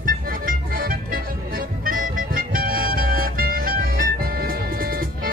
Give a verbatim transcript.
(no speech)